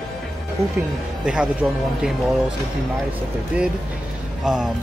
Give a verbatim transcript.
hoping they had the Jordan one game royals. It'd be nice if they did. Um,